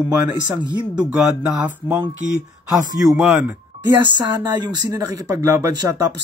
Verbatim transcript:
na isang Hindu god na half monkey, half human. Kaya sana yung sino nakikipaglaban siya tapos